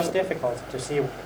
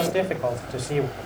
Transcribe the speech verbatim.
It's difficult to see